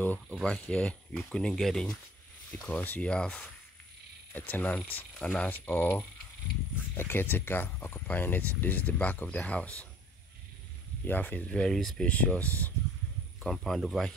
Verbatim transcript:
So over here we couldn't get in because we have a tenant on us or a caretaker occupying it. This is the back of the house. You have a very spacious compound over here.